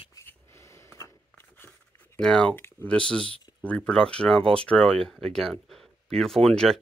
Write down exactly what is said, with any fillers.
Now, this is reproduction out of Australia again. Beautiful inject